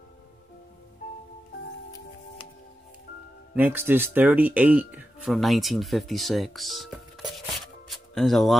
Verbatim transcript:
Next is thirty-eight from nineteen fifty-six. There's a lot.